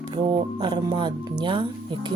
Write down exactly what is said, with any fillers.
про аромат дня, який